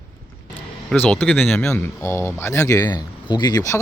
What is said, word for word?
그래서 어떻게 되냐면 어 만약에 고객이 화가